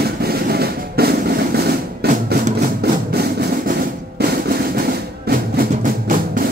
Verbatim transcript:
(no speech)